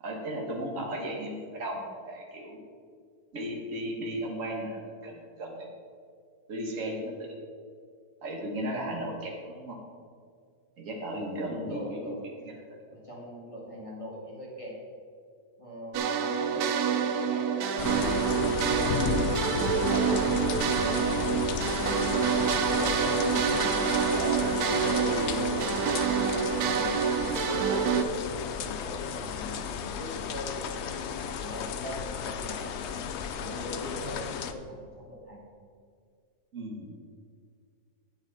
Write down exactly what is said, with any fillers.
Ờ, thế là tôi muốn hỏi chị đi ở đâu mà có thể kiểu đi đi đi tham quan mà gần gần gần, tôi đi xe cho nó tiện. Tại tôi nghe nói là Hà Nội chạy lắm đúng không, thì chắc ở gần gần thì kiểu di Ở chuyển cho nó tiện. ở trong nội thành Hà Nội thì hơi kẹt. Ờ, nếu mà đi từ nội thành ra Hà Nội thì sẽ đi xe buýt, xe buýt ở trong nội thành. Ừ.